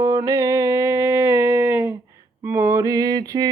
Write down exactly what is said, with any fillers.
মরিছি